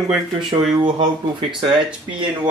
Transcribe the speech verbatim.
I'm going to show you how to fix a H P N one